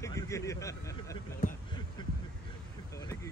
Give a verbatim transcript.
Gigi dia.